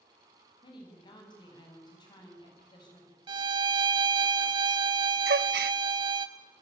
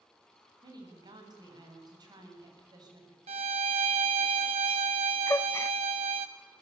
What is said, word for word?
Many had gone to the island to try and get the fishmen.